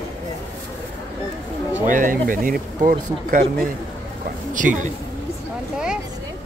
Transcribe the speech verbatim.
Pueden venir por su carne con chile. ¿Cuánto es?